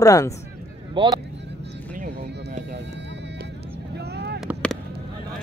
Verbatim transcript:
Run बहुत नहीं होगा उनका मैच आज।